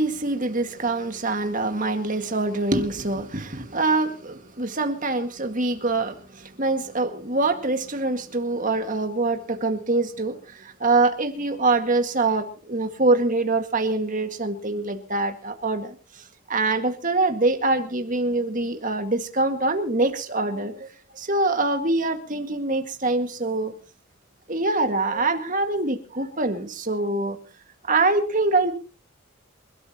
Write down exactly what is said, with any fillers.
We see the discounts and uh, mindless ordering. So uh, sometimes we go means uh, what restaurants do or uh, what the companies do. Uh, if you order uh, you know, four hundred or five hundred something like that uh, order, and after that they are giving you the uh, discount on next order. So uh, we are thinking next time. So yeah, Ra, I'm having the coupon, so I think I'll